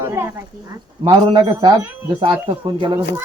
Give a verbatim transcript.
मारू नका साप, जसं आता फोन केला तसं